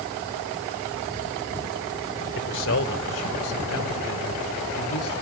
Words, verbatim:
It was seldom that she received empathy from the police.